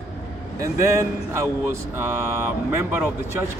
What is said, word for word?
And then I was a member of the church